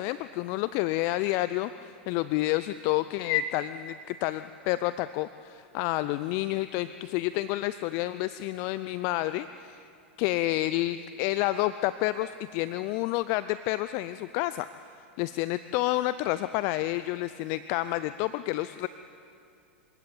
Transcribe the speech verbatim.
¿eh? Porque uno lo que ve a diario en los videos y todo, que tal, que tal perro atacó a los niños y todo. Entonces yo tengo la historia de un vecino de mi madre, que él, él adopta perros y tiene un hogar de perros ahí en su casa. Les tiene toda una terraza para ellos, les tiene camas, de todo, porque los